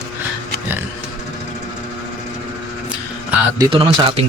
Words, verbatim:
Yan. At dito naman sa ating